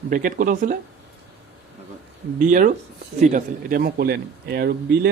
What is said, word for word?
bracket ক'ত আছিলে B আৰু চিত আছিলে এতিয়া মই ক'লে আনিম এ আৰু বি